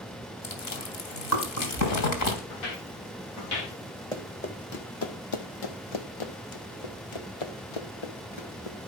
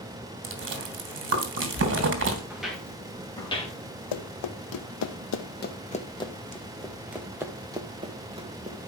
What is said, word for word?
(no speech)